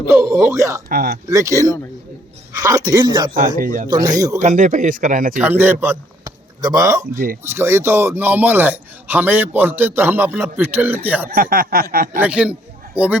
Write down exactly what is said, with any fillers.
तो हो गया हाँ। लेकिन हाथ हिल जाता है तो नहीं होगा, कंधे पे इसका रहना चाहिए, कंधे पर दबाओ जी। इसका ये तो नॉर्मल है, हमें ये पहुंचते तो हम अपना पिस्टल लेते आते लेकिन वो भी